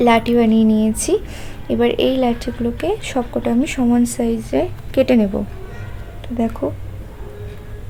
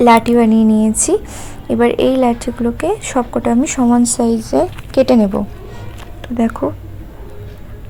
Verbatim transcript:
লাঠি বানিয়ে নিয়েছি। এবার এই লাঠিগুলোকে সবকটা আমি সমান সাইজে কেটে নেব। তো দেখো